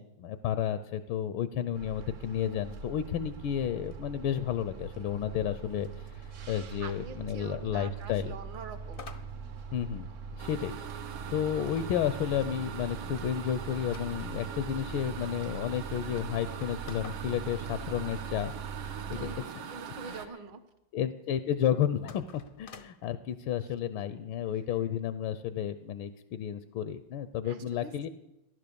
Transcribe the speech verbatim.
মানে পাড়া আছে তো ওইখানে উনি আমাদেরকে নিয়ে যান। তো ওইখানে গিয়ে মানে বেশ ভালো লাগে আসলে ওনাদের আসলে অ্যা যে আগের মানে লা চিন্তাটা লাইফস্টাইল আসলে অন্যরকম। হুম, হুম, সেটাই। তো ওইটা আসলে আমি মানে খুব এনজয় করি এবং একটা জিনিসে মানে অনেক ওই যে হাইপ শুনেছিলাম সিলেটের সাত রঙের চা। ঠিক জি, আছে? এটা খুবই জঘন্য। এর চাইতে জঘন্য আর কিছু আসলে নাই। হ্যাঁ, ওইটা ঐদিন আমরা আসলে মানে এক্সপেরিয়েন্স করি। হ্যাঁ? তবে আসলে লাকিলি